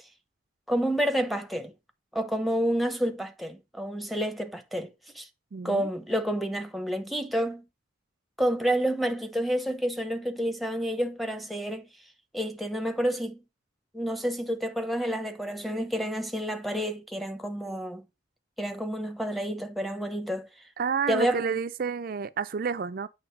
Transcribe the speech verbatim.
como un verde pastel, o como un azul pastel, o un celeste pastel. Mm. Con, lo combinas con blanquito, compras los marquitos esos que son los que utilizaban ellos para hacer, este, no me acuerdo si, no sé si tú te acuerdas de las decoraciones que eran así en la pared, que eran como, que eran como unos cuadraditos, pero eran bonitos. Ah, Te voy lo que a, le dicen eh, azulejos, ¿no?